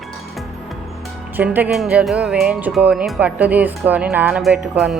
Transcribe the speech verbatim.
చింతగింజలు వేయించుకొని పొట్టు తీసుకొని నానబెట్టుకొని